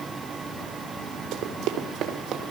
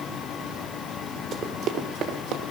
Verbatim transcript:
(no speech)